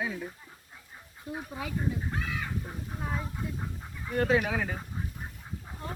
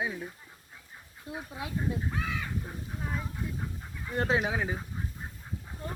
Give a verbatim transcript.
സൂപ്പറായിട്ടുണ്ട്. എത്രയുണ്ട്? അങ്ങനെയുണ്ട്.